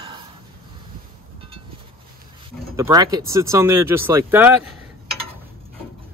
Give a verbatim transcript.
The bracket sits on there just like that.